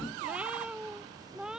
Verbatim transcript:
(no speech)